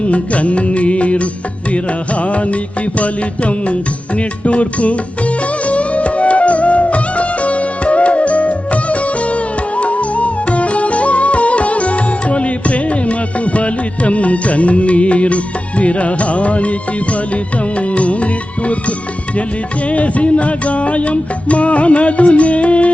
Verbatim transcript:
కన్నీరు విరహానికి ఫలితం నిట్టూర్పు తొలి ప్రేమకు ఫలితం కన్నీరు విరహానికి ఫలితం నిట్టూర్పు చెలి చేసిన గాయం మానదులే